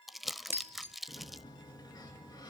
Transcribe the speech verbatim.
(no speech)